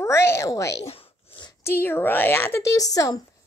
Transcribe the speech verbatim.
Really? Do you really have to do some